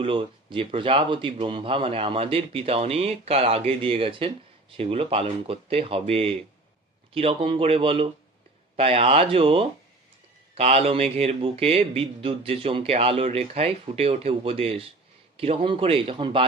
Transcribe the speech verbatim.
গুলো যে প্রজাপতি ব্রহ্মা মানে আমাদের পিতা অনেক কাল আগে দিয়ে গেছেন সেগুলো পালন করতে হবে। কিরকম করে বলো? তাই আজও কালো মেঘের বুকে বিদ্যুৎ যে চমকে আলোর রেখায় ফুটে ওঠে উপদেশ। কিরকম করে? যখন